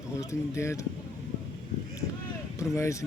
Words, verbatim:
hosting that provides